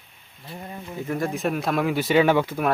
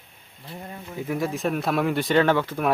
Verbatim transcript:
इथून जर दिसत नसेल मग मी दुसऱ्यांना बघतो तुम्हाला